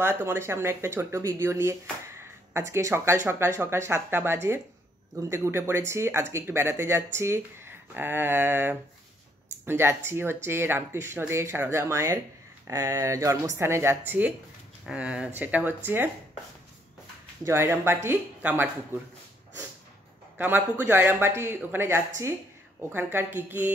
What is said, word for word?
তোমাদের সামনে একটা ছোট্ট ভিডিও নিয়ে আজকে সকাল সকাল সকাল সাতটা বাজে ঘুম থেকে উঠে পড়েছি। আজকে একটু বেড়াতে যাচ্ছি যাচ্ছি হচ্ছে রামকৃষ্ণদেব সারদা মায়ের জন্মস্থানে যাচ্ছি। সেটা হচ্ছে জয়রামবাটি কামারপুকুর কামারপুকুর জয়রামবাটি ওখানে যাচ্ছি। ওখানকার কি কি